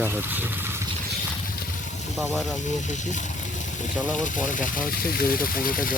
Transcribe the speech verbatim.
হচ্ছে বাবার আমি এসেছি, চলো আবার পরে দেখা হচ্ছে। জমিটা পুরোটা